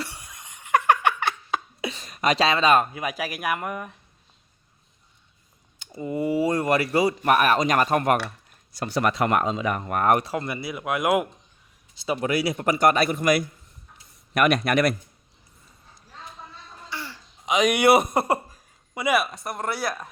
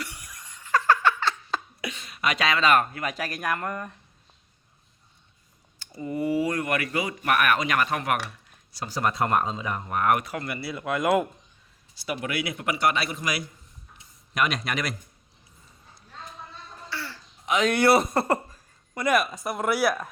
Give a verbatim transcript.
À, chai bắt đầu nhưng mà chai cái nhám á. Ui very good mà à ôn nhà mà thông vào xong xong mà thông mà ôn bắt đầu wow thông nhận đi là coi lô strawberry này phân con đây con không đi nhau nè nhau đi mình ayo mana strawberry ya